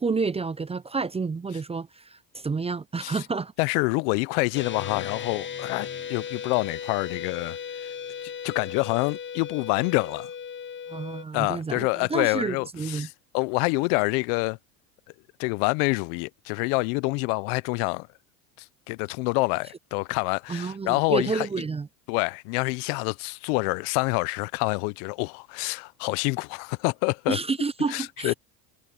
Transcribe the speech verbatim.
忽略掉，给它快进，或者说怎么样。但是如果一快进了嘛哈，然后啊又又不知道哪块儿这个就，就感觉好像又不完整了啊，啊就是说啊对，呃我还有点这个这个完美主义，就是要一个东西吧，我还总想给它从头到尾都看完，啊、然后一看，对你要是一下子坐这儿三个小时看完以后，觉得哦，好辛苦。对。